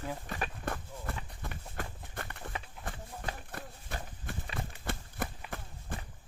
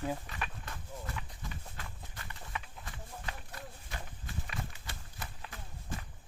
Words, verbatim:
Yeah.